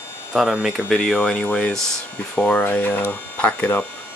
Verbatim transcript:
thought I'd make a video anyways before I uh, pack it up.